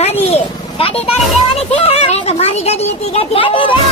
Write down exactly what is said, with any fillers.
ગાડી ગાડી તારે દેવાની છે. મારી ગાડી હતી ગાડી